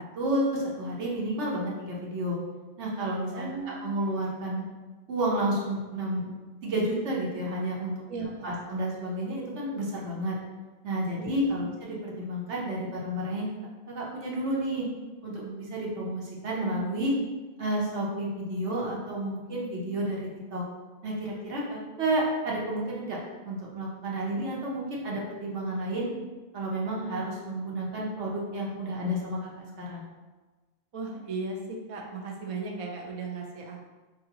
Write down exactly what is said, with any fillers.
Satu, satu hari minimal banget tiga video. Nah, kalau misalnya Kakak Oh. mengeluarkan uang langsung enam tiga juta gitu ya, hanya untuk Iya. pasang dan sebagainya, itu kan besar banget. Nah, jadi kalau bisa dipertimbangkan dari barang-barang yang Kakak Kakak punya dulu nih, untuk bisa dipromosikan melalui, eee, Shopee Video atau mungkin video dari TikTok. Nah, kira-kira Kakak ada kemungkinan nggak untuk melakukan hal ini atau mungkin ada pertimbangan lain kalau memang harus menggunakan produk yang udah ada sama Kakak sekarang? Wah, iya sih, Kak. Makasih banyak ya, Kak, udah ngasih aku